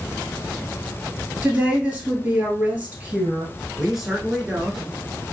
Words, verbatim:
Today, this would be our rest cure. We certainly don't.